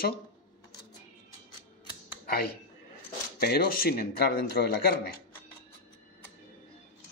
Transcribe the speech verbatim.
ahí, pero sin entrar dentro de la carne.